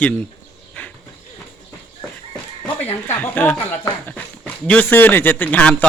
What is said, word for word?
กินเพราะเป็นอย่างจ้าเพราะพ่อกันล่ะจ้ายูซื้อเนี่ยจะหาม